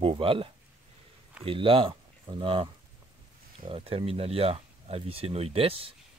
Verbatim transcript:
Beauval. Et là, on a euh, Terminalia avicenoides,